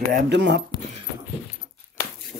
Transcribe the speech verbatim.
grab them up.